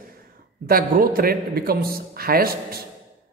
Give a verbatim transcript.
the growth rate becomes highest